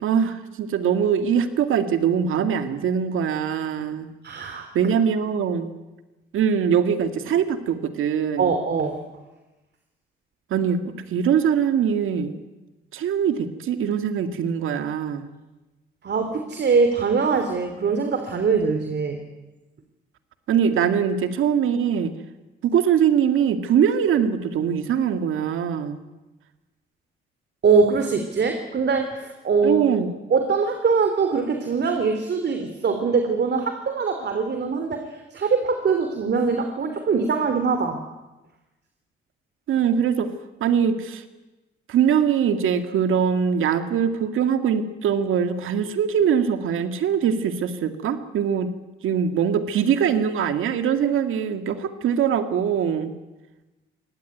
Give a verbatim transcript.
아, 진짜 너무 이 학교가 이제 너무 마음에 안 드는 거야. 그, 왜냐면, 음, 여기가 이제 어, 사립학교거든. 어. 아니, 어떻게 이런 사람이 채용이 됐지? 이런 생각이 드는 거야. 아, 그치. 당연하지. 그런 생각 당연히 들지. 아니, 나는 이제 처음에 국어 선생님이 두 명이라는 것도 너무 이상한 거야. 어, 그럴 수 있지. 근데, 어, 응, 어떤 학교는 또 그렇게 두 명일 수도 있어. 근데 그거는 학교마다 다르기는 한데, 사립학교에서 두 명이다? 그건 조금 이상하긴 하다. 응, 그래서, 아니, 분명히 이제 그런 약을 복용하고 있던 걸 과연 숨기면서 과연 채용될 수 있었을까? 이거 지금 뭔가 비리가 있는 거 아니야? 이런 생각이 이렇게 확 들더라고.